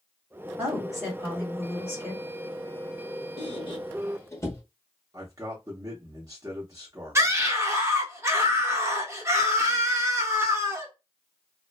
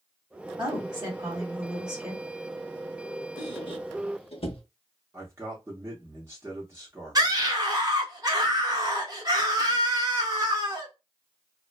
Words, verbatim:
Oh, said Polly with a little skip. I've got the mitten instead of the scarf.